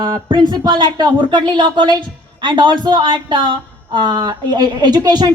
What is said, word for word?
uh, principal at uh, Hurkadli Law College and also at uh, uh, education